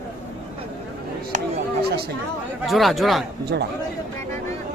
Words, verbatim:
জোড়া জোড়া জোড়া